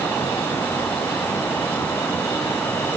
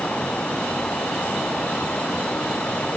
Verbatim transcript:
(no speech)